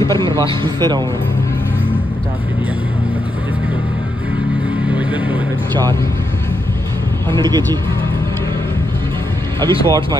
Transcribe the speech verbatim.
पर मरवा से रहूँगा पचास के दिया पच्चीस पच्चीस किलो दो इधर दो इधर चार हंड्रेड के जी अभी स्पॉट्स